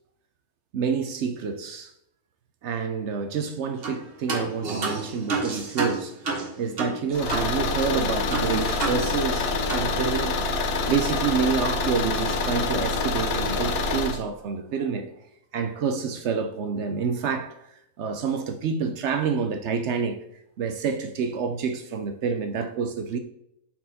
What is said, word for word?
many secrets. And uh, just one quick thing I want to mention before we close is that, you know, have you heard about the great Perseus pyramid? Basically, many archaeologists trying to estimate how big things are from the pyramid, and curses fell upon them. In fact, uh, some of the people traveling on the Titanic were said to take objects from the pyramid. That was the reason